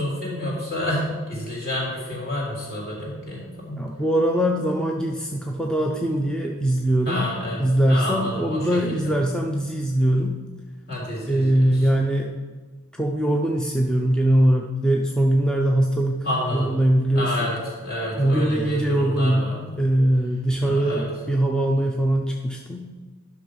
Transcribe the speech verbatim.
film yoksa izleyeceğim bir film var mı sırada bekleyen falan? Ya bu aralar zaman geçsin, kafa dağıtayım diye izliyorum. Ha, evet. Ha, İzlersem, anladım, o onu da şekilde. izlersem dizi izliyorum. Ha, Ee, dizi izliyorsun. Yani çok yorgun hissediyorum genel olarak. Bir de son günlerde hastalık Anladım. durumundayım Ha, biliyorsun. evet, evet, Bugün de öyle iyice bir durumlar yorgunum. var. Ee, dışarıda Evet. bir hava almaya falan çıkmıştım.